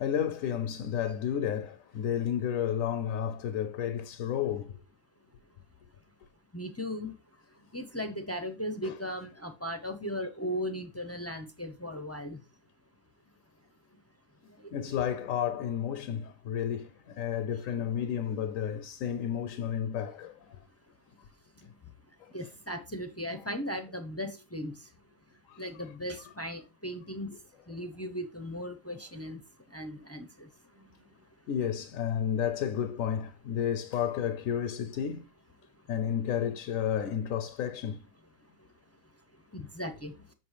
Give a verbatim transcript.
I love films that do that. They linger long after the credits roll. Me too. It's like the characters become a part of your own internal landscape for a while. It's like art in motion, really. A different medium, but the same emotional impact. Yes, absolutely. I find that the best films, like the best pi- paintings, leave you with more questions and answers. Yes, and that's a good point. They spark a curiosity and encourage uh, introspection. Exactly.